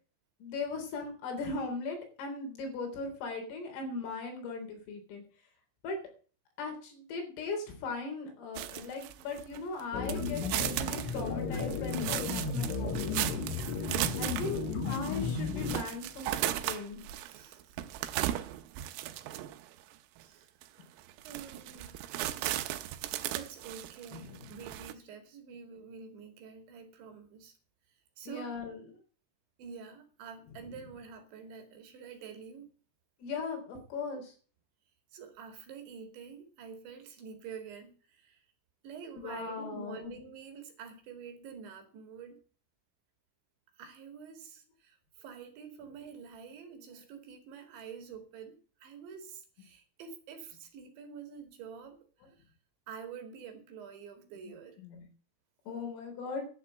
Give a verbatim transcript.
There was some other omelet, and they both were fighting, and mine got defeated. But actually, they taste fine. Uh, like, but you know, I get really traumatized when they have my mom. I think I should be banned from cooking. It's okay. Baby steps, we we will make it, I promise. So, Yeah, yeah, uh, and then what happened? Uh, Should I tell you? yeah, of course. So, after eating, I felt sleepy again. Like, why do Wow. morning meals activate the nap mode? I was fighting for my life just to keep my eyes open. I was, if if sleeping was a job, I would be employee of the year. Oh my god,